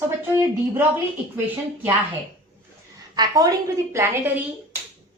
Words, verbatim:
तो बच्चों ये डी ब्रॉगली इक्वेशन क्या है? According to the planetary